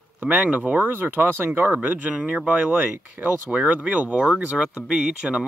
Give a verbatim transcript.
The Magnivores are tossing garbage in a nearby lake. Elsewhere, the Beetleborgs are at the beach in a